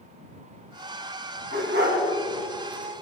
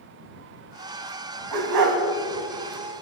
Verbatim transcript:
(no speech)